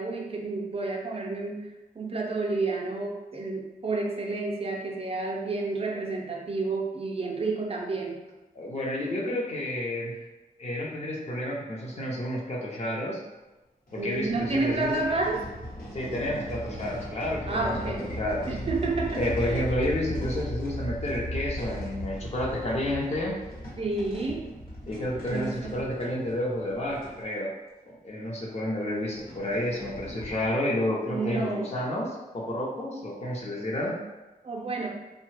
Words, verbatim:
Uy, que voy a comerme un plato boliviano el- por excelencia, que sea bien representativo y bien rico también. Bueno, yo, yo creo que eh, no tendrías problema que nosotros tenemos algunos platos raros, porque he visto que ¿No sí tiene les platos gusta. raros? Sí, tenemos platos raros, claro que tenemos Ah, platos ok. raros. Eh, por ejemplo, yo he visto que a ustedes les gusta meter el queso en el chocolate caliente, Sí. y creo que también hacen chocolate caliente de ojo de vaca, creo. Eh, no sé por dónde lo he visto por ahí, eso me parece raro. Y luego creo que hay unos No. gusanos, poporocos, o cómo se les dirá. Oh, bueno,